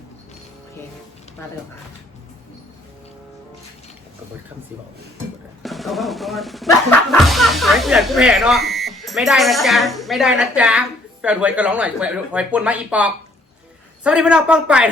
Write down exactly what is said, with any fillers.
โอเคมาเริ่มอ่ะกระบวนคำสิบอกเขาเขาเขาไม่เกลียดกูแผ่เนาะไม่ได้นะจ๊ะไม่ได้นะจ๊ะแปลถวยก็ร้องหน่อยถวยถวยปุ่นมาอีปอกสวัสดีพี่น้องป้องไป